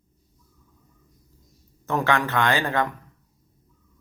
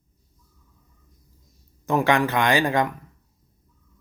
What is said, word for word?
ต้องการขายนะครับ